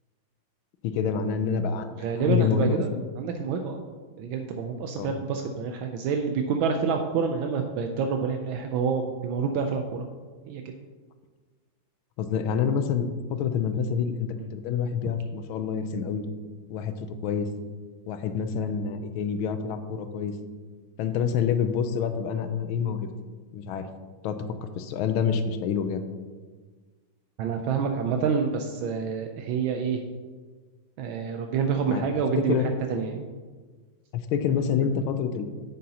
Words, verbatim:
دي كده معناها ان انا بقى غالبا عندي هتبقى موهبه كده اصلا. عندك الموهبه، اه. يعني كده انت موهوب اصلا تلعب اه. باسكت من غير حاجه، زي اللي بيكون بيعرف يلعب كوره من غير ما ما يتدرب ولا يعمل اي حاجه، هو مولود بيعرف يلعب كوره. هي كده. قصدي يعني انا مثلا فتره المدرسه دي انت كنت بتقابل واحد بيعرف ما شاء الله يرسم قوي، واحد صوته كويس، واحد مثلا ايه تاني بيعرف يلعب كوره كويس. فانت مثلا ليه بتبص بقى طب انا انا ايه موهبتي؟ مش عارف، تقعد تفكر في السؤال ده مش مش لاقي له اجابه. انا فاهمك عامه، بس آه، هي ايه، آه، ربنا بياخد من يعني حاجه وبيدي من افتكر حته تانية يعني. افتكر مثلا انت فتره